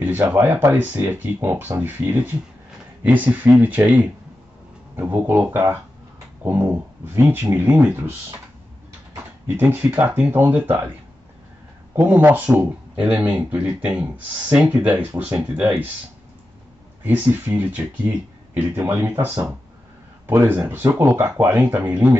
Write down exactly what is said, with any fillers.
ele já vai aparecer aqui com a opção de fillet. Esse fillet aí eu vou colocar como vinte milímetros. E tem que ficar atento a um detalhe. Como o nosso elemento ele tem cento e dez por cento e dez, esse fillet aqui ele tem uma limitação. Por exemplo, se eu colocar quarenta milímetros,